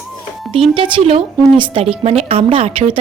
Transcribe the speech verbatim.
দিনটা ছিল উনিশ তারিখ, মানে আমরা আঠেরো